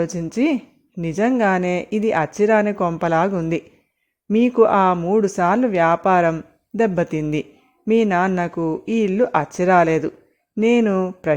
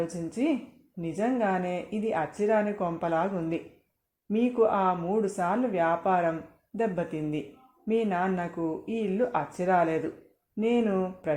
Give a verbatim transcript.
ఆలోచించి, నిజంగానే ఇది అచ్చిరాని కొంపలాగుంది. మీకు ఆ మూడు సార్లు వ్యాపారం దెబ్బతింది. మీ నాన్నకు ఈ ఇల్లు అచ్చిరాలేదు. నేను